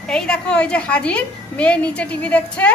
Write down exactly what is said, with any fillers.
এই দেখো এই যে হাজির, মেয়ে নিচে টিভি দেখছে।